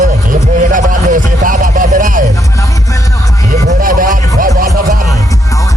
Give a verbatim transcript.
ทีมผู้ได้บอลอยู่สีฟ้าบอลไม่ได้ทีมผู้ได้บอลขอบอลครับท่าน